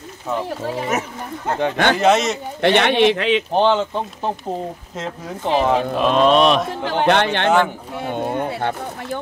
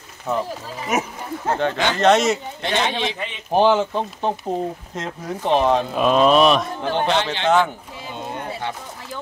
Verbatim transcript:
ครับจะจะย้ายอีกจะย้ายอีกเพราะว่าเราต้องต้องปูเทพื้นก่อนแล้วก็ย้ายย้ายตั้งครับ